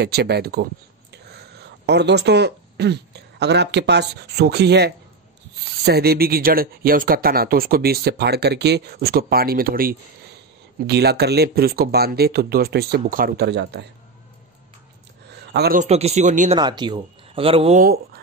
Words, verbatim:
कच्चे बैद को। और दोस्तों अगर आपके पास सूखी है सहदेवी की जड़ या उसका तना तो उसको बीच से फाड़ करके उसको पानी में थोड़ी गीला कर ले, फिर उसको बांध दे तो दोस्तों इससे बुखार उतर जाता है। अगर दोस्तों किसी को नींद ना आती हो, अगर वो